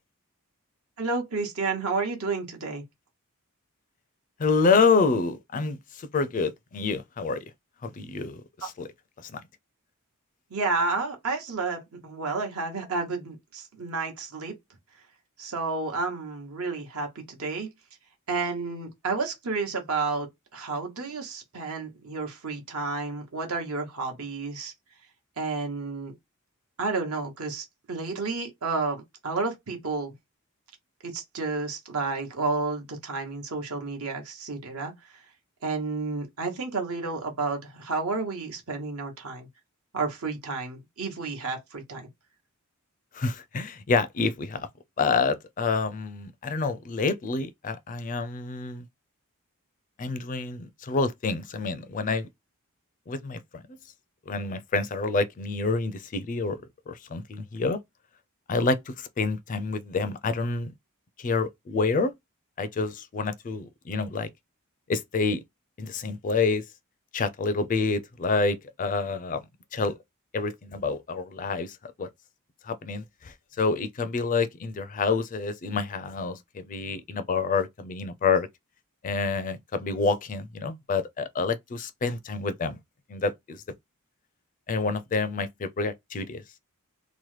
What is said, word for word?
Hello, Christian. How are you doing today? Hello, I'm super good. And you? How are you? How do you sleep last night? Yeah, I slept well. I had a good s- night's sleep. So I'm really happy today. And I was curious about how do you spend your free time? What are your hobbies? And I don't know, because lately, um, a lot of people, it's just like all the time in social media, et cetera. And I think a little about how are we spending our time, our free time, if we have free time. Yeah, if we have, but um, I don't know. Lately, I, I am I'm doing several things. I mean, when I with my friends, when my friends are like near in the city or or something here, I like to spend time with them. I don't care where. I just wanted to, you know, like stay in the same place, chat a little bit, like um, tell everything about our lives, ho- what's, what's happening. So it can be like in their houses, in my house, can be in a bar, can be in a park, and can be walking, you know. But I, I like to spend time with them. I think that is the and one of them my favorite activities.